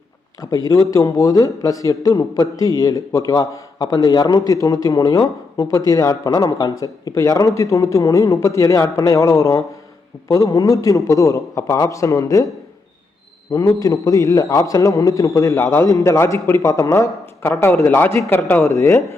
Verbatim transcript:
அப்போ இருபத்தி ஒம்பது ப்ளஸ் எட்டு முப்பத்தி ஏழு ஓகேவா. அப்போ இந்த இரநூத்தி தொண்ணூற்றி மூணையும் முப்பத்தி ஏழையும் ஆட் பண்ணால் நமக்கு ஆன்சர். இப்போ இரநூத்தி தொண்ணூற்றி மூணையும் முப்பத்தி ஏழையும் ஆட் பண்ணால் எவ்வளோ வரும்? முப்பது முந்நூற்றி முப்பது வரும். அப்போ ஆப்ஷன் வந்து முந்நூற்றி முப்பது இல்லை, ஆப்ஷனில் முந்நூற்றி முப்பது இல்லை. அதாவது இந்த லாஜிக் படி பார்த்தோம்னா கரெக்டாக வருது, லாஜிக் கரெக்டாக வருது.